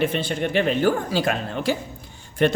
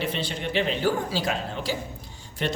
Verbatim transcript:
Differentiate करके value निकालना है। ओके, फिर